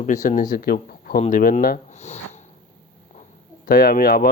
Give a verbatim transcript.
অফিসের নিচে কেউ ফোন দিবেন না। তাই আমি আবার